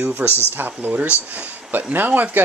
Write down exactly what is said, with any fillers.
versus top loaders. But now I've got